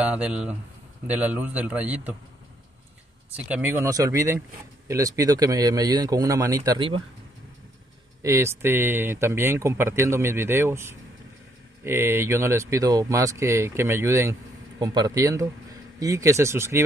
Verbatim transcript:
del, de la luz del rayito. Así que amigos, no se olviden, yo les pido que me, me ayuden con una manita arriba, este también compartiendo mis videos. Eh, yo no les pido más que, que me ayuden compartiendo y que se suscriban.